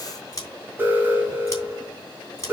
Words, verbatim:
(no speech)